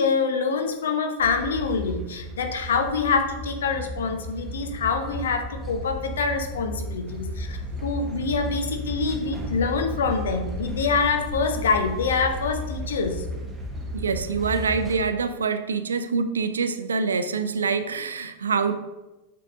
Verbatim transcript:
uh, learns from our family only, that how we have to take our responsibilities, how we have to cope up with our responsibilities. So we are basically, we learn from them. We, they are our first guide, they are our first teachers. Yes, you are right. They are the first teachers who teaches the lessons like how